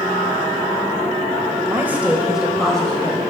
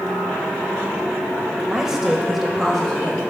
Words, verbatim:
My stake is deposited.